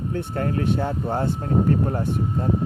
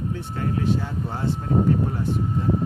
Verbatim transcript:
Please kindly share to as many people as you can.